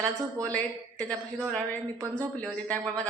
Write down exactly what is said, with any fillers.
त्याला झोपवले, त्याच्यापाशी थोडा वेळ मी पण झोपले होते, त्यामुळे माझा